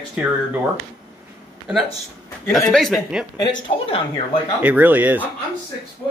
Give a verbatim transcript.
exterior door, and that's you know, that's and, the basement. And, yep. And it's tall down here. Like I'm, it really is. I'm, I'm six foot.